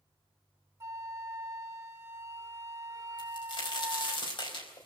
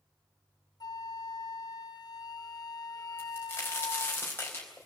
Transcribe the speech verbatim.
(no speech)